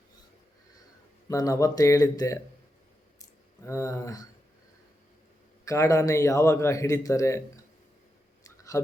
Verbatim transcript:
ನಾನು ಅವತ್ತು ಹೇಳಿದ್ದೆ, ಕಾಡಾನೆ ಯಾವಾಗ ಹಿಡಿತಾರೆ